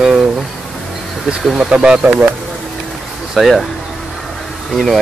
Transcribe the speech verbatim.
So, at least kung mataba-taba, saya. You know,